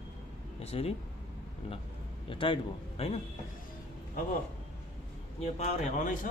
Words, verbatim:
यसरी ल यो टाइट भयो हैन। अब यो पावर यहाँ अनै छ